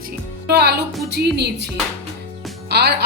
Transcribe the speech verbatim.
আলু কুচিয়ে নিয়েছি আর